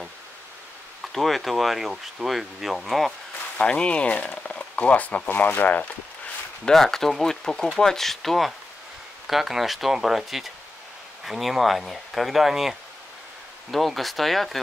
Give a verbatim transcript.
кто это варил, что их делал. Но они классно помогают. Да, кто будет покупать, что, как на что обратить внимание. Когда они долго стоят и